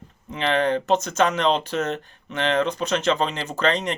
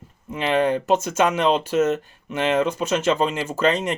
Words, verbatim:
podsycany od rozpoczęcia wojny w Ukrainie,